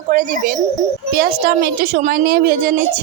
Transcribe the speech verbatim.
করে দিবেন। পেঁয়াজটা আমি একটু সময় নিয়ে ভেজে নিচ্ছি।